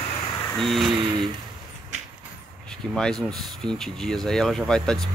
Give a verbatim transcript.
E acho que mais uns vinte dias aí ela já vai estar disponível.